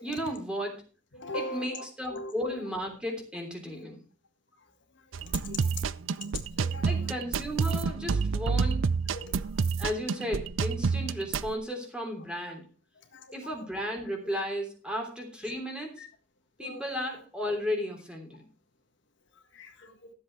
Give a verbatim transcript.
You know what? It makes the whole market entertaining. Like consumer just want, as you said, instant responses from brand. If a brand replies after three minutes, people are already offended.